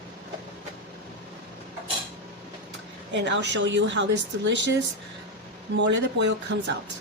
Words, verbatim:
And I'll show you how this delicious mole de pollo comes out.